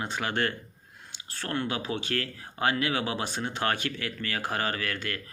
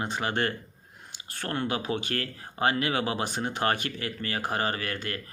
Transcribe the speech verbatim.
kanıtladı. Sonunda Poki anne ve babasını takip etmeye karar verdi.